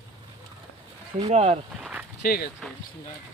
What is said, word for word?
सिंगार ठीक है ठीक है सिंगार